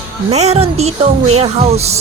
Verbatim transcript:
Meron ditong warehouse